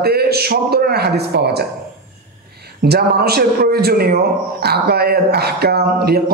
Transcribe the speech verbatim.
তে সব ধরনের হাদিস পাওয়া যায় যা মানুষের প্রয়োজনীয় আকায়েদ, আহকাম,